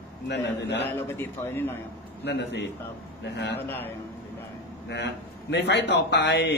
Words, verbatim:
นั่นน่ะสินะเราไปติดถอยนิดหน่อยครับนั่นน่ะสินะฮะก็ได้ได้นะในไฟต์ต่อไป